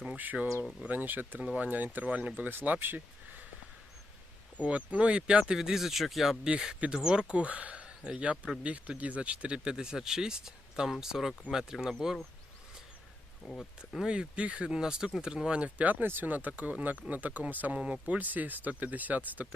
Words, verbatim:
тому що раніше тренування інтервальні були слабші. От. Ну і п'ятий відрізочок я біг під горку. Я пробіг тоді за чотири п'ятдесят шість, там сорок метрів набору. От. Ну і біг наступне тренування в п'ятницю на, тако, на, на такому самому пульсі сто п'ятдесят - сто